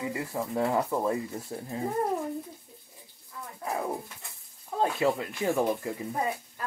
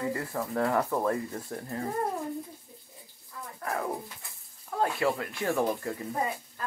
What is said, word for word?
you do something though. I feel lazy just sitting here. No, you just sit there. I like oh, I like helping. She has a love cooking. But